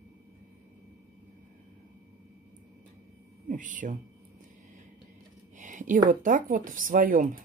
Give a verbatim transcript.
И все. И вот так вот в своем